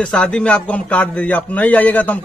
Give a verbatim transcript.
शादी में आपको हम काट दीजिए, आप नहीं आइएगा तो हम